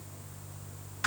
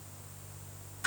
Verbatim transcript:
(no speech)